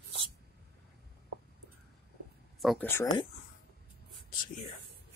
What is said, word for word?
Focus, right? Let's see here.